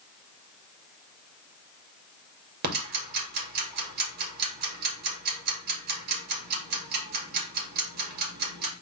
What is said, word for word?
(no speech)